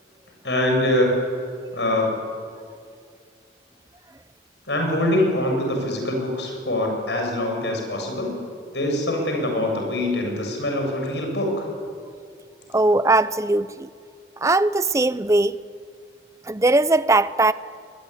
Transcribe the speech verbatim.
And uh, uh, I'm holding on to the physical books for as long as possible. There's something about the weight and the smell of a real book. Oh, absolutely. I'm the same way. There is a tactile